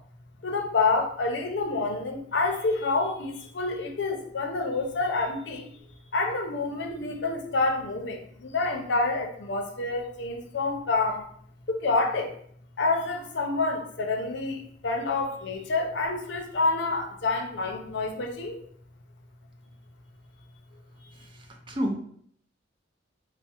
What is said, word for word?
to the park early in the morning, I see how peaceful it is when the roads are empty and the moment vehicles start moving. The entire atmosphere changes from calm to chaotic, as if someone suddenly turned off nature and switched on a giant noi- noise machine. True.